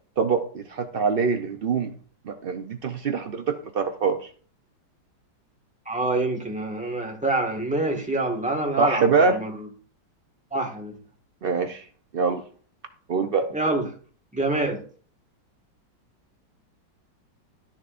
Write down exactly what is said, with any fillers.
طبق يتحط عليه الهدوم، ما- يعني دي تفاصيل حضرتك ما تعرفهاش. اه يمكن انا فعلا ماشي، يلا انا اللي صح هلعب بقى. المرة دي. صح. ماشي يلا، قول بقى. يلا. جماد.